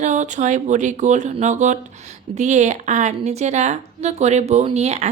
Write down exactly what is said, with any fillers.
ছয় ভরি গোল্ড নগদ দিয়ে আর নিজেরা করে বউ নিয়ে